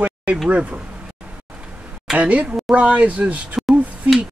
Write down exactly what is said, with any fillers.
River, and it rises two feet